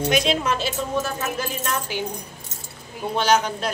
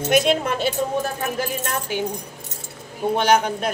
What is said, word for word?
Pwede naman, ito muna tanggalin natin kung wala kang dala.